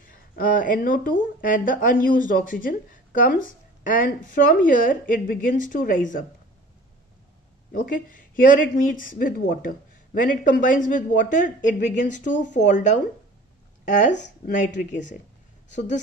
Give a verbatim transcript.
uh, N O two and the unused oxygen comes, and from here it begins to rise up. Okay, here it meets with water. When it combines with water, it begins to fall down as nitric acid. So this